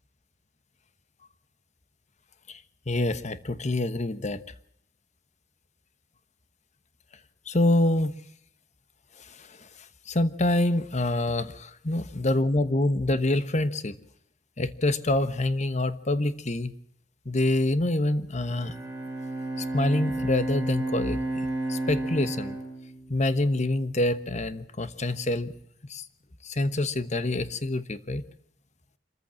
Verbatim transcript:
Yes, I totally agree with that. So sometime, uh, you know, the rumor ruined the real friendship. Actors stop hanging out publicly. They, you know, even uh, smiling rather than call it speculation. Imagine living that and constant self censorship that is executive, right?